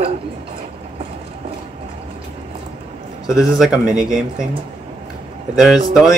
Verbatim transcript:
So this is like a mini game thing. There's the only